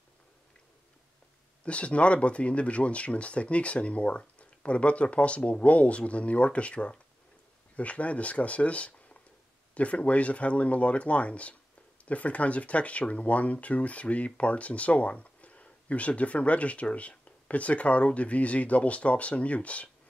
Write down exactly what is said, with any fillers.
This is not about the individual instruments' techniques anymore, but about their possible roles within the orchestra. Hirschland discusses different ways of handling melodic lines, different kinds of texture in one, two, three parts, and so on, use of different registers, pizzicato, divisi, double stops, and mutes,